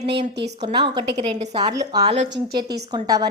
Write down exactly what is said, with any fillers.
నిర్ణయం తీసుకున్నా ఒకటికి రెండు సార్లు ఆలోచించే తీసుకుంటావని